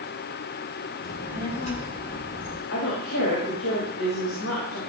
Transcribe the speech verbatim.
I'm not sure if the joke is as much